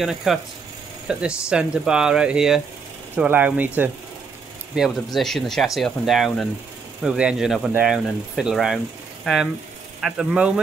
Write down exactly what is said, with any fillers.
I'm going to cut cut this centre bar out here to allow me to be able to position the chassis up and down and move the engine up and down and fiddle around. Um, at the moment